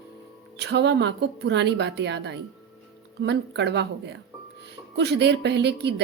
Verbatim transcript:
छवा माँ को पुरानी बातें याद आई। मन कड़वा हो गया। कुछ देर पहले की